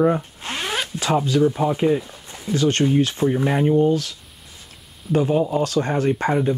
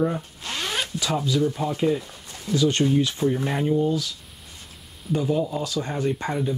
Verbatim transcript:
top zipper pocket. This is what you'll use for your manuals. The vault also has a padded